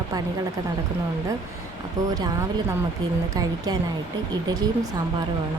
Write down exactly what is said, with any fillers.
പണികളൊക്കെ നടക്കുന്നുണ്ട്. അപ്പോൾ രാവിലെ നമുക്ക് ഇന്ന് കഴിക്കാനായിട്ട് ഇഡലിയും സാമ്പാറുമാണ്.